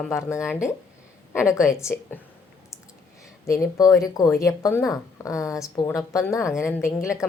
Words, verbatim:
പറഞ്ഞുകൊണ്ട് ഇടയ്ക്ക് വെച്ച് ഇതിനിപ്പോൾ ഒരു കോരിയപ്പം എന്നോ സ്പൂണപ്പം എന്നോ അങ്ങനെ എന്തെങ്കിലുമൊക്കെ